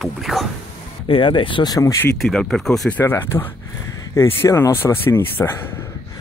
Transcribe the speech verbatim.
pubblico. E adesso siamo usciti dal percorso sterrato e sia la nostra a sinistra